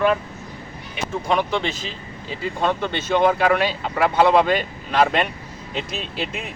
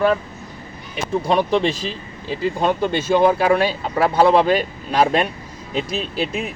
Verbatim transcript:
একটু ঘনত্ব বেশি, এটির ঘনত্ব বেশি হওয়ার কারণে আপনারা ভালোভাবে নাড়বেন। এটি এটি